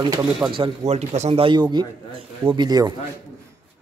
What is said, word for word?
कमी पाकिस्तान की क्वालिटी पसंद आई होगी वो भी ले आओ।